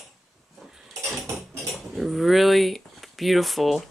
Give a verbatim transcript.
Really beautiful.